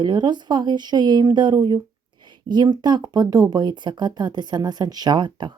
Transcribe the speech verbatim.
розваги, що я їм дарую. Їм так подобається кататися на санчатах,